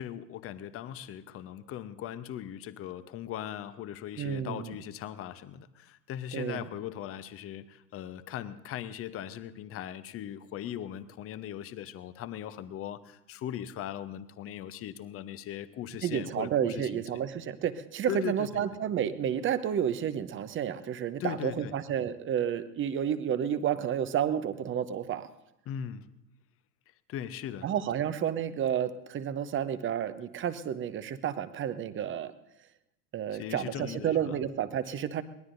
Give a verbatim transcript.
我感觉当时可能更关注于这个通关啊，或者说一些道具、一嗯。些枪法什么的。但是现在对。回过头来，其实，呃，看看一些短视频平台去回忆我们童年的游戏的时候，他们有很多梳理出来了我们童年游戏中的那些故事隐线或藏的一者故事些隐藏的情节。出现，对，其实《合对对对对。金装三》它每每一代都有一些隐藏线呀，就是你对打多会发现，对对。呃，有一有的一关可能有三五种不同的走法。嗯，对，是的。然后好像说那个《合金弹头三》里边儿，你看似那个是大反派的那个，呃，长得像希特勒的那个反派，其实他